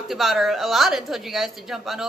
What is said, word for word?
talked about her a lot and told you guys to jump on over.